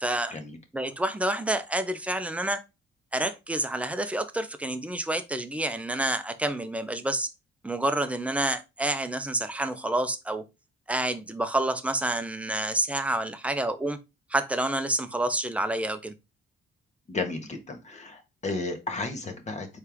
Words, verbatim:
جميل. فبقيت واحدة، واحدة قادر فعلًا إن أنا أركّز على هدفي أكتر، فكان يدّيني شوية تشجيع إن أنا أكمّل، ما يبقاش بس مجرّد إن أنا قاعد مثلًا سرحان وخلاص، أو قاعد باخلّص مثلًا ساعة والّا حاجة وأقوم، حتى لو أنا لسه ما خلّصتش اللي عليّا أو كده. جميل جدًا. آآ عايزك بقى ت